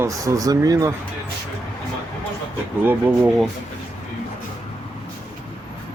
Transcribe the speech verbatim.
Заміна лобового